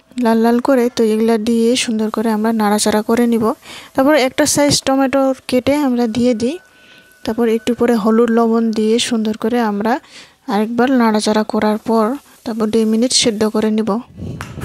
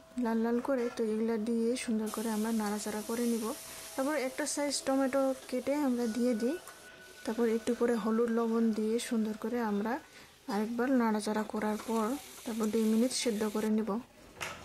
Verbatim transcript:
লাল লাল করে। তো এগুলা দিয়ে সুন্দর করে আমরা নাড়াচাড়া করে নিব। তারপর একটা সাইজ টমেটো কেটে আমরা দিয়ে দিই। তারপর একটু পরে হলুদ লবণ দিয়ে সুন্দর করে আমরা আরেকবার নাড়াচাড়া করার পর তারপর দুই মিনিট সিদ্ধ করে নিব।